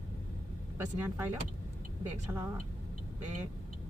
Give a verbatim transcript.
เปิดสัญญาณไฟแล้วเบรกชะลอเบรก